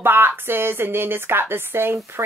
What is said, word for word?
boxes, and then it's got the same print